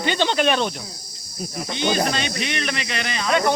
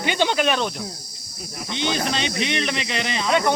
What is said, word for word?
फिर तो मैं कल रोज फीस नहीं फील्ड में कह रहे हैं।